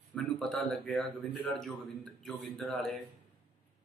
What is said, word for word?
ਮੈਨੂੰ ਪਤਾ ਲੱਗਿਆ ਗੋਬਿੰਦਗੜ੍ਹ ਜੋਗਿੰਦਰ ਵਾਲੇ